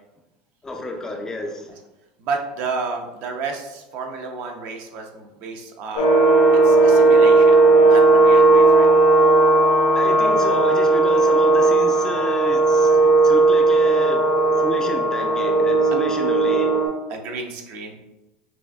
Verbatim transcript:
Off-road car, yes. But the the rest Formula One race was based on it's a simulation, not a real race, right? I think so, just because some of the scenes uh, it's, it's look like a simulation type game, uh, simulation only. A green screen.